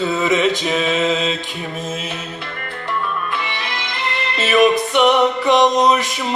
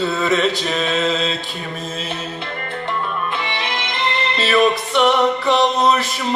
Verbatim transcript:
Sürecek mi? Yoksa kavuşma